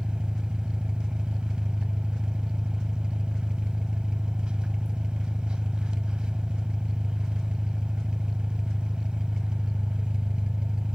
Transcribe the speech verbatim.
(no speech)